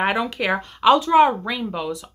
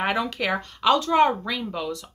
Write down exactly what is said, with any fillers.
I don't care. I'll draw rainbows